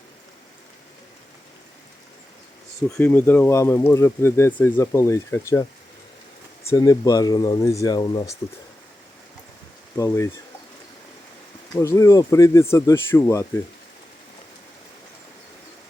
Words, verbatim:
сухими дровами, може прийдеться і запалити, хоча це не бажано, не можна у нас тут палити. Можливо, прийдеться дощувати.